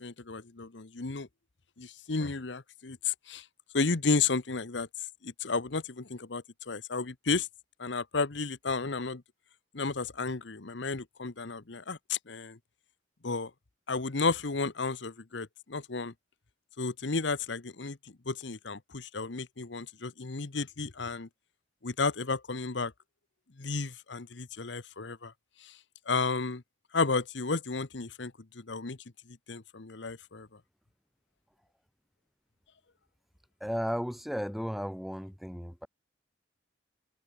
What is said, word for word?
when you talk about his loved ones. You know, you've seen me react to it. So you doing something like that, it I would not even think about it twice. I will be pissed, and I'll probably later on when I'm not when I'm not as angry, my mind will come down. I'll be like, ah, man, but I would not feel one ounce of regret, not one. So to me, that's like the only thing, button you can push that would make me want to just immediately and without ever coming back, leave and delete your life forever. Um, how about you? What's the one thing a friend could do that will make you delete them from your life forever? Uh, I would say I don't have one thing in